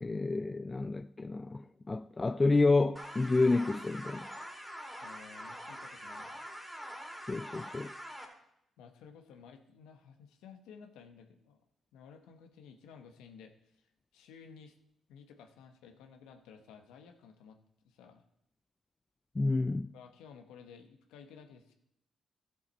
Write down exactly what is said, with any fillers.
えー、なんだっけな。ア, アトリオじゅうネクストみたいな。そうそうそう。まあ、それこそ、まあ、なななはちえんだったらいいんだけど、まあ、俺は感覚的にいちまんごせんえんで、週 2, 2とかさんしか行かなくなったらさ、罪悪感が溜まってさ、うん。まあ、今日もこれでいっかい行くだけです